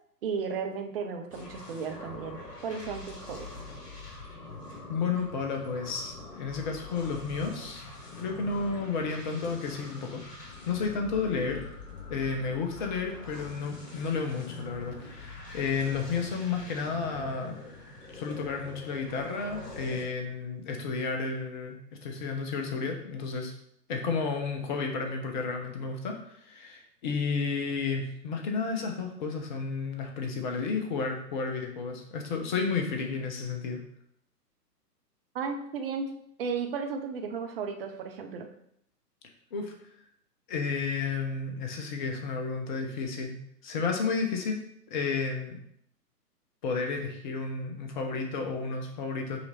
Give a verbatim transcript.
y realmente me gusta mucho estudiar también. ¿Cuáles son tus hobbies? Bueno, Paola, pues en ese caso los míos creo que no varían tanto, aunque sí un poco. No soy tanto de leer, eh, me gusta leer, pero no, no leo mucho, la verdad. Eh, los míos son más que nada, suelo tocar mucho la guitarra, eh, estudiar, el, estoy estudiando ciberseguridad, entonces es como un hobby para mí porque realmente me gusta. Y más que nada esas dos cosas son las principales, y jugar, jugar videojuegos. Esto, soy muy friki en ese sentido. Ay, qué bien. Eh, ¿y cuáles son tus videojuegos favoritos, por ejemplo? Uf, eh, eso sí que es una pregunta difícil. Se me hace muy difícil eh, poder elegir un, un favorito o unos favoritos